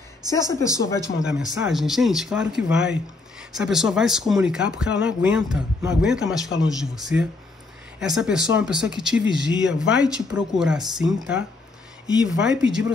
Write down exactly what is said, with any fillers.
Se essa pessoa vai te mandar mensagem, gente, claro que vai. Essa pessoa vai se comunicar porque ela não aguenta, não aguenta mais ficar longe de você. Essa pessoa é uma pessoa que te vigia, vai te procurar sim, tá? E vai pedir para